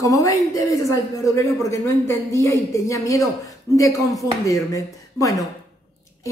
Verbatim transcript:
como veinte veces al verdulero porque no entendía y tenía miedo de confundirme. Bueno,